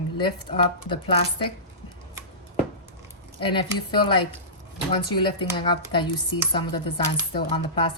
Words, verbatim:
lift up the plastic. And if you feel like once you're lifting it up that you see some of the designs still on the plastic,